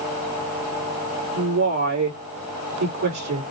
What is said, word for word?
Why? Big question.